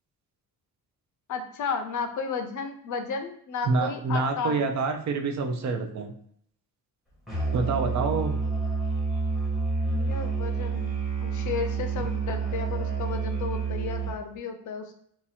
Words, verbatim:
अच्छा, ना कोई वजन वजन, ना ना कोई ना कोई आकार। आकार, फिर भी सब उससे लड़ते हैं। बताओ बताओ। यार वजन, शेर से सब डरते हैं पर उसका वजन तो होता ही है, आकार भी होता है उसका।